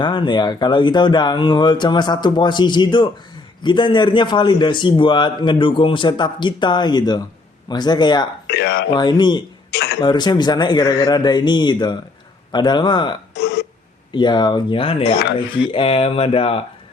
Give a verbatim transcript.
Nah ya, kalau kita udah nge-hold sama satu posisi itu, kita nyarinya validasi buat ngedukung setup kita gitu. Maksudnya kayak, ya. Wah ini harusnya bisa naik gara-gara ada ini gitu. Padahal mah, ya gimana ya, ada G M, ada